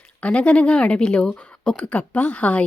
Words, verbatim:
అనగనగా అడవిలో ఒక కప్ప హాయి